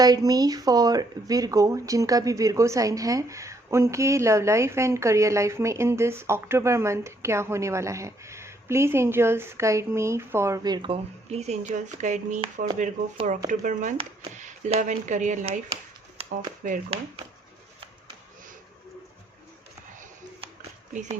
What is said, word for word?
Guide me for Virgo, जिनका भी Virgo sign है, उनकी love life and career life में इन दिस अक्टूबर मंथ क्या होने वाला है। Please angels guide me for Virgo. Please angels guide me for Virgo for October month, love and career life of Virgo. Please